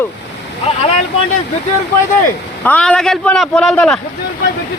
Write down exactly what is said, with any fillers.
అలా వెళ్ళిపోండి, అలాగే వెళ్ళిపోయినా పొలాలు తల